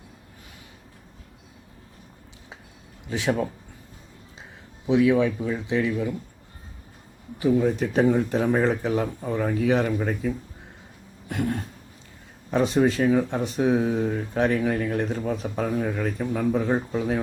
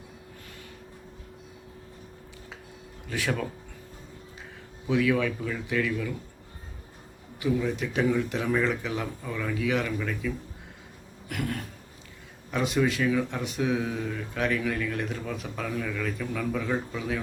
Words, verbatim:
ரிஷபம், புதிய வாய்ப்புகள் தேடி வரும். உங்களுடைய திட்டங்கள் திறமைகளுக்கெல்லாம் ஒரு அங்கீகாரம் கிடைக்கும். அரசு விஷயங்கள் அரசு காரியங்களில் நீங்கள் எதிர்பார்த்த பலன்கள் கிடைக்கும். நண்பர்கள் குழந்தைகள்